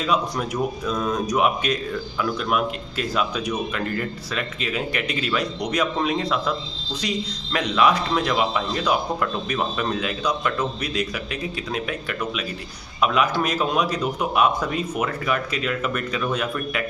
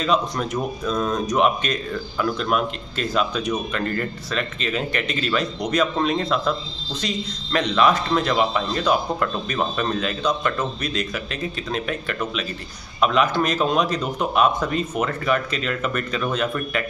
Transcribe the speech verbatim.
उसमें जो जो आपके अनुक्रमांक के हिसाब से जो कैंडिडेट सेलेक्ट किए गए कैटेगरी वाइज वो भी आपको मिलेंगे। साथ साथ उसी में लास्ट में जब आप आएंगे तो आपको कट ऑफ भी वहाँ पे मिल जाएगी। तो आप कट ऑफ भी देख सकते हैं कि कितने पे कट ऑफ लगी थी। अब लास्ट में ये कहूँगा कि दोस्तों आप सभी फॉरेस्ट गार्ड के रिजल्ट का वेट कर रहे हो या फिर टेक